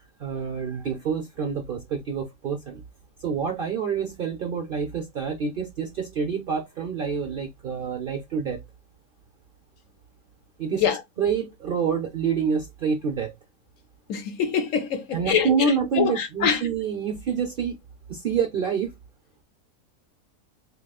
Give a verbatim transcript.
uh, differs from the perspective of person. So what I always felt about life is that it is just a steady path from life, like uh, life to death. It is a Yeah. straight road leading us straight to death, and nothing more, nothing less. You see, if you just see, see at life,